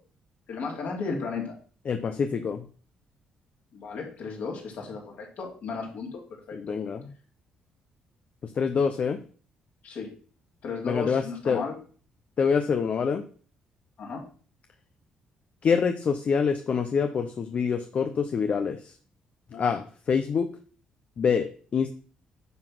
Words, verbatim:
El más grande del planeta. El Pacífico. Vale, tres dos, estás en lo correcto. Ganas punto, perfecto. Venga. Pues tres dos, ¿eh? Sí. tres dos, Venga, te, vas, no está te, mal. Te voy a hacer uno, ¿vale? Ajá. ¿Qué red social es conocida por sus vídeos cortos y virales? A. Facebook. B. Inst